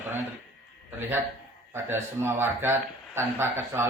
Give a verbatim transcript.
Terlihat pada semua warga tanpa kecuali